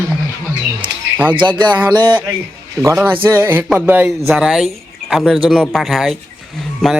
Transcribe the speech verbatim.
আর জায়গা এখানে ঘটনা আছে হিকমত ভাই যারাই আপনার জন্য পাঠায় মানে